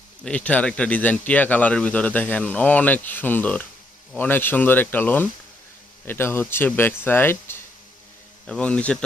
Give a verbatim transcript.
এটা আরেকটা ডিজাইন টিয়া কালারের ভিতরে দেখেন অনেক সুন্দর, অনেক সুন্দর একটা লোন। এটা হচ্ছে ব্যাক সাইড এবং নিচের